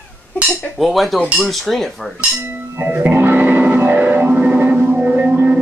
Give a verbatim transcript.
Well, it went to a blue screen at first.